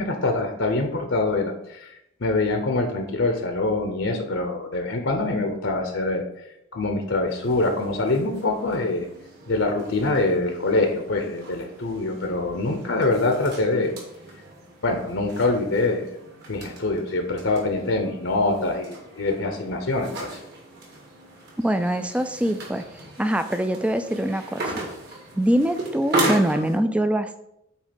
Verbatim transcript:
hasta, hasta bien portado era. Me veían como el tranquilo del salón y eso, pero de vez en cuando a mí me gustaba hacer como mis travesuras, como salirme un poco de, de la rutina de, del colegio, pues, del estudio, pero nunca de verdad traté de, bueno, nunca olvidé mis estudios, siempre estaba pendiente de mis notas y, y de mis asignaciones, pues. Bueno, eso sí, pues. Ajá, pero yo te voy a decir una cosa. Dime tú, bueno, al menos yo lo hacía.